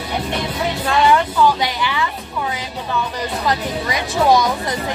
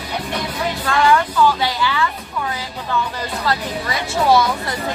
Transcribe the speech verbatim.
It's my own fault they asked for it with all those fucking rituals. So